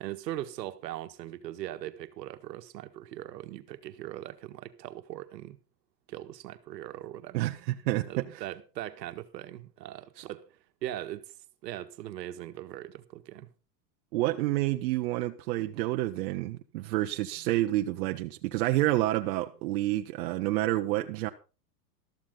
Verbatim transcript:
And it's sort of self-balancing because, yeah, they pick whatever, a sniper hero, and you pick a hero that can, like, teleport and kill the sniper hero or whatever. that, that that kind of thing. Uh, but, yeah, it's yeah, it's an amazing but very difficult game. What made you want to play Dota then versus, say, League of Legends? Because I hear a lot about League, uh, no matter what genre